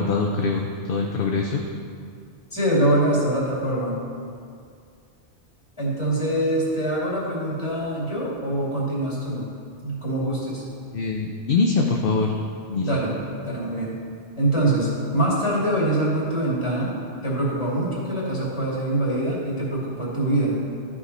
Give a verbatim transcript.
creo, todo el progreso. Sí, es la buena de esta plataforma. Entonces, ¿te hago una pregunta yo o continúas tú? Como gustes. Eh, inicia, por favor. Inicia. Dale, dale, muy bien. Entonces, más tarde oyes algo en tu ventana, te preocupa mucho que la casa pueda ser invadida y te preocupa tu vida.